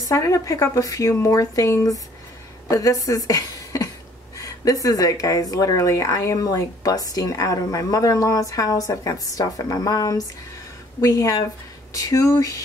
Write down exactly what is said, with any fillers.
Decided to pick up a few more things, but this is this is it, guys. Literally, I am like busting out of my mother-in-law's house. I've got stuff at my mom's. We have two